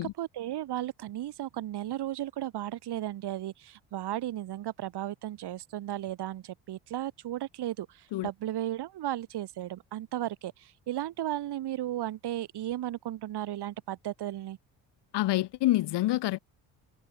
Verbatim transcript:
హ్మ్. కాకపోతే వాళ్ళు కనీసం ఒక నెల రోజులు కూడా వాడట్లేదండి అది. వాడి నిజంగా ప్రభావితం చేస్తుందా లేదా అని చెప్పి ఇట్లా చూడట్లేదు. చూడు. డబ్బులు వేయడం, వాళ్ళు చేసేయడం అంతవరకే. ఇలాంటి వాళ్ళని మీరు అంటే ఏమనుకుంటున్నారు ఇలాంటి పద్ధతుల్ని? అవైతే నిజంగా కరెక్ట్.